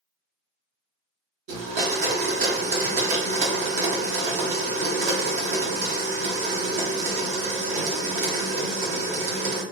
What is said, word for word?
(no speech)